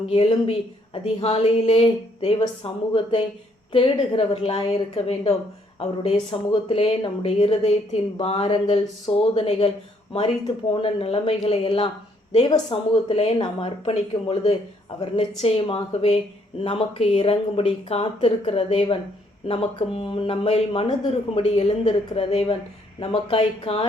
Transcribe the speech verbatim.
எழும்பி அதிகாலையிலே தேவ சமூகத்தை தேடுகிறவர்களாக இருக்க வேண்டும். அவருடைய சமூகத்திலே நம்முடைய இருதயத்தின் பாரங்கள், சோதனைகள், மரித்து போன நிலைமைகளை எல்லாம் தேவ சமூகத்திலே நாம் அர்ப்பணிக்கும் பொழுது அவர் நிச்சயமாகவே நமக்கு இறங்கும்படி காத்திருக்கிற தேவன், நமக்கு நம்மை மனதுருகும்படி எழுந்திருக்கிற தேவன், நமக்காய் கா